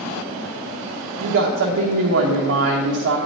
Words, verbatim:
You got something new on your mind, something